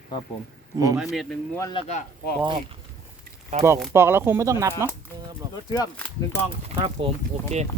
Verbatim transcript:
ครับผมปอกไม้เม็ดหนึ่งม้วนแล้วก็ปอกอีกปอกปอกแล้วคงไม่ต้องนับเนาะรถเชื่อมหนึ่งกล่องครับผมโอเค